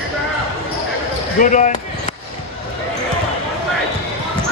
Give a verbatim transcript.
Good one.